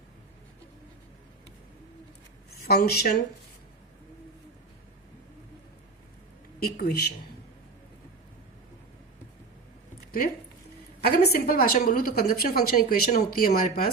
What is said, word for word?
function equation. Clear? अगर मैं simple भाषा में बोलूँ तो कंजप्शन फंक्शन इक्वेशन होती है हमारे पास